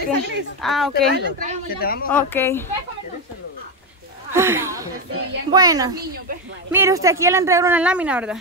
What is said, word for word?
Okay. Ah, ok. Ok. Bueno, mire usted, aquí le entregaron una lámina, ¿verdad?